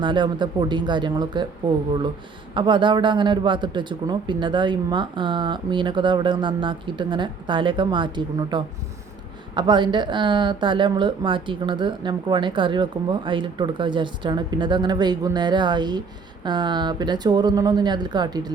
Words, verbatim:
എന്നാലും ആകുമ്പോഴത്തെ പൊടിയും കാര്യങ്ങളൊക്കെ പോകുള്ളൂ. അപ്പോൾ അതവിടെ അങ്ങനെ ഒരു ഭാഗത്തിട്ട് വെച്ചിക്കണു. പിന്നെ അതാ ഇമ്മ മീനൊക്കെ അവിടെ നന്നാക്കിയിട്ട് ഇങ്ങനെ തലയൊക്കെ മാറ്റിയിരിക്കണു കേട്ടോ. അപ്പോൾ അതിൻ്റെ തല നമ്മൾ മാറ്റിയിരിക്കണത് നമുക്ക് വേണമെങ്കിൽ കറി വെക്കുമ്പോൾ അതിലിട്ട് കൊടുക്കാൻ വിചാരിച്ചിട്ടാണ്. പിന്നെ അതങ്ങനെ വൈകുന്നേരം ആയി. പിന്നെ ചോറ് തിന്നണമെന്ന് ഞാൻ അതിൽ കാട്ടിയിട്ടില്ല.